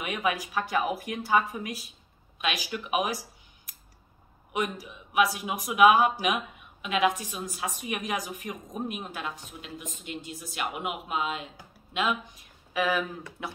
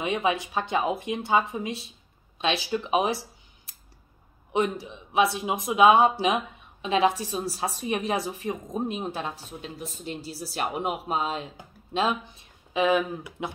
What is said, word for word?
neue, weil ich packe ja auch jeden Tag für mich drei Stück aus. Und was ich noch so da habe, ne? Und da dachte ich so, sonst hast du hier wieder so viel rumliegen. Und da dachte ich so, dann wirst du den dieses Jahr auch noch mal, ne? Ähm, noch